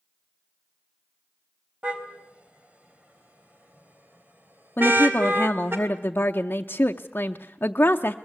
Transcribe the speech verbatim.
When the people of Hamel heard of the bargain, they too exclaimed, "A grosse!"